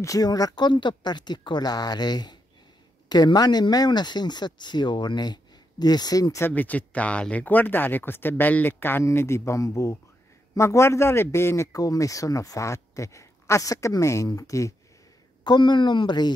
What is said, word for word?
Oggi un racconto particolare che emana in me una sensazione di essenza vegetale. Guardare queste belle canne di bambù, ma guardare bene come sono fatte, a segmenti, come un ombretto.